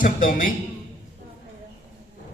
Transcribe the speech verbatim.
शब्दों में